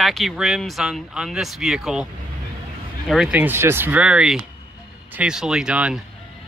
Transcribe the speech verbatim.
Tacky rims on, on this vehicle. Everything's just very tastefully done.